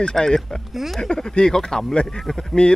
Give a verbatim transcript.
ไม่ใช่พี่เขาขำเลยมี